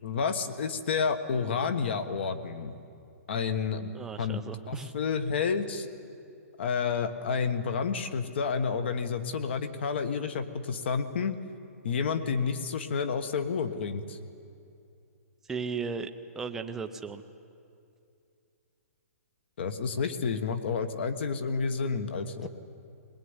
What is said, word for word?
Was ist der Orania-Orden? Ein Ah, scheiße. Pantoffelheld, äh, ein Brandstifter einer Organisation radikaler irischer Protestanten, jemand, den nichts so schnell aus der Ruhe bringt. Die äh, Organisation. Das ist richtig, macht auch als einziges irgendwie Sinn. Also,